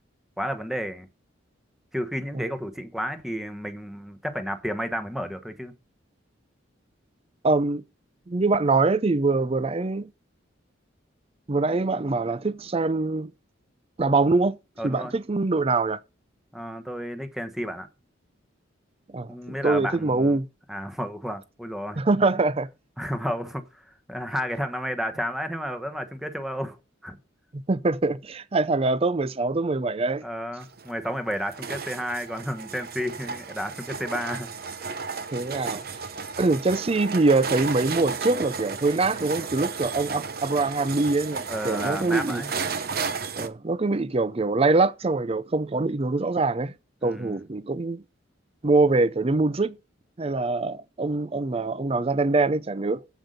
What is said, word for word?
quá là vấn đề. Trừ khi những cái cầu thủ xịn quá ấy, thì mình chắc phải nạp tiền may ra mới mở được thôi chứ. Ờm, Như bạn nói ấy, thì vừa vừa nãy vừa nãy bạn bảo là thích xem đá bóng đúng không? Ờ Thì đúng bạn rồi. thích đội nào nhỉ? Ờ, tôi thích Chelsea bạn ạ. À, Không biết là tôi thích bạn. em u. À em u à, ôi rồi. em u. Hai cái thằng năm nay đá chán lắm thế mà vẫn vào chung kết châu Âu. Hai thằng là top mười sáu, top mười bảy đấy. Ờ, mười sáu mười bảy đá chung kết xê hai, còn thằng Chelsea đá chung kết xê ba. Thế nào? Ừ, Chelsea thì ờ, thấy mấy mùa trước là kiểu hơi nát đúng không? Từ lúc kiểu ông Ab- Abraham đi ấy, Ờ kiểu nó là cứ nát bị, vậy. ờ, nó cứ bị kiểu kiểu lay lắt, xong rồi kiểu không có định hướng rõ ràng ấy. Ừ. Cầu thủ thì cũng mua về kiểu như Mudryk hay là ông ông nào ông nào da đen đen ấy chả nhớ.